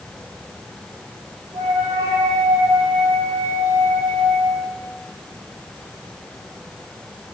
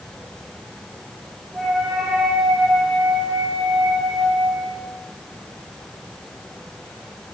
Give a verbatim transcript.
(no speech)